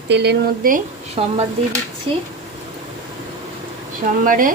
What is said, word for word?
তেলের মধ্যে সম্বার দিয়ে দিচ্ছি। সম্বারে